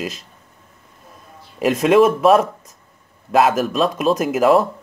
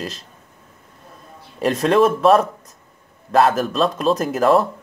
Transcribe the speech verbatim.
الفلويد بارت بعد البلاد كلوتنج ده اهو